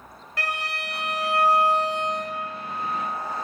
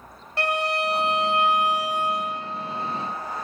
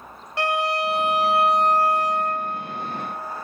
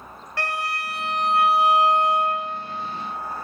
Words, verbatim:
(no speech)